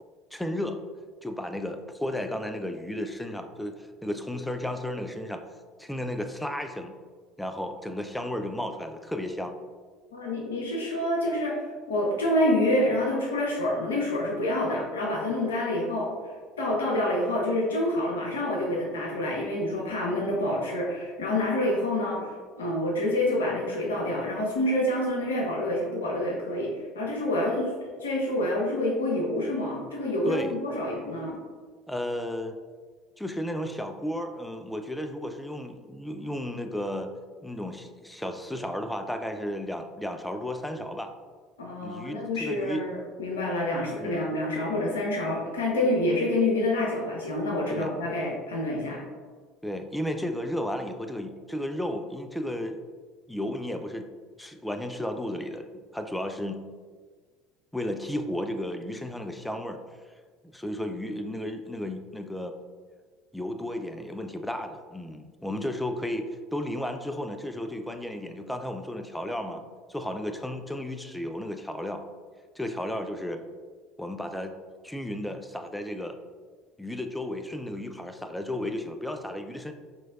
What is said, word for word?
趁热就把那个泼在刚才那个鱼的身上，就是那个葱丝儿、姜丝儿那个身上，听着那个呲啦一声，然后整个香味儿就冒出来了，特别香。啊，你你是说就是我蒸完鱼，然后它不出来水儿吗？那水儿是不要的，然后把它弄干了以后，倒倒掉了以后，就是蒸好了，马上我就给它拿出来，因为你说怕闷着不好吃。然后拿出来以后呢，嗯，我直接就把那个水倒掉，然后葱丝儿姜丝儿，你愿意保留也行，不保留也可以。然后这是我要这是我要热一锅油是吗？这个油要用多对，少油呢？呃，就是那种小锅儿，嗯，我觉得如果是用用用那个那种小瓷勺儿的话，大概是两两勺多三勺吧。哦，那就鱼这个鱼，是明白了，两勺两两勺或者三勺，看根据也是根据鱼的大小吧。行，那我知道，我对，大概判断一下。对，因为这个热完了以后，这个这个肉，因这个油你也不是吃完全吃到肚子里的，它主要是为了激活这个鱼身上那个香味儿，所以说鱼那个那个那个油多一点也问题不大的。嗯，我们这时候可以都淋完之后呢，这时候最关键的一点就刚才我们做的调料嘛，做好那个蒸蒸鱼豉油那个调料，这个调料就是我们把它均匀的撒在这个鱼的周围，顺着那个鱼盘撒在周围就行了，不要撒在鱼的身